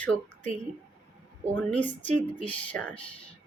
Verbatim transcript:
শক্তি ও নিশ্চিত বিশ্বাস।